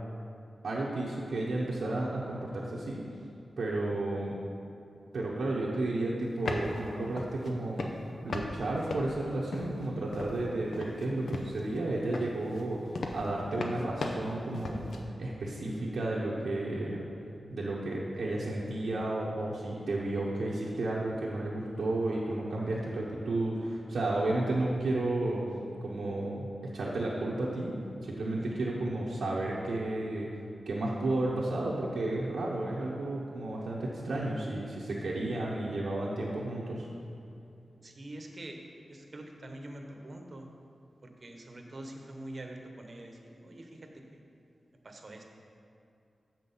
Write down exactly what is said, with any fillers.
algo que hizo que ella empezara a comportarse así. Pero, pero claro, yo te diría, tipo, ¿no lograste como luchar por esa relación? Como tratar de, de ver qué es lo que sucedía. Ella llegó a darte una razón como específica de lo que, de lo que ella sentía, o, o si te vio que hiciste algo que no le gustó y tú no cambiaste tu actitud. O sea, obviamente no quiero como echarte la culpa a ti, simplemente quiero como saber qué, qué más pudo haber pasado, porque es raro, es algo extraño si, si se querían y llevaban tiempo juntos. Sí, es que es que lo que también yo me pregunto, porque sobre todo sí fue muy abierto con ella, decir, oye, fíjate que me pasó esto.